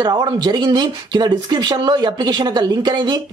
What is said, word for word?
రావడం జరిగింది. కింద డిస్క్రిప్షన్ లో ఈ అప్లికేషన్ యొక్క లింక్ అనేది